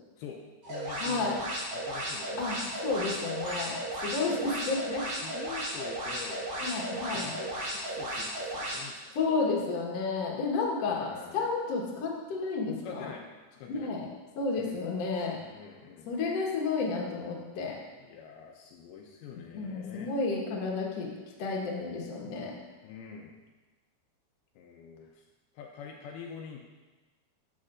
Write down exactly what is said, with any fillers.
做。啊，啊，そうですよね。すごいですね。そうですよね。で、なんかスタント使ってないんですか？使ってない。ね、そうですよね。それがすごいなと思って。いやー、すごいですよね。うん、すごい体き鍛えてるんでしょうね。うん。パリパリ後に